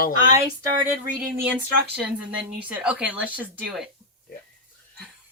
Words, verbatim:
I started reading the instructions and then you said, okay, let's just do it.